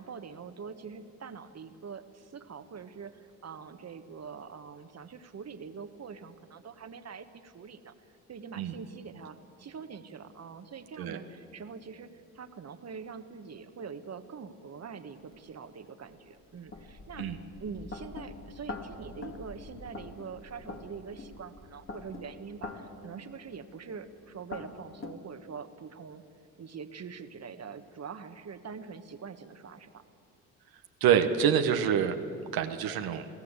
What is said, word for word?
爆点又多，其实大脑的一个思考或者是嗯这个嗯想去处理的一个过程，可能都还没来得及处理呢，就已经把信息嗯，给它吸收进去了啊。所以这样的对。时候，其实它可能会让自己会有一个更额外的一个疲劳的一个感觉。嗯，那嗯。你现在，所以听你的一个现在的一个刷手机的一个习惯，可能或者说原因吧，可能是不是也不是说为了放松，或者说补充一些知识之类的，主要还是单纯习惯性的刷，是吧？对，真的就是感觉就是那种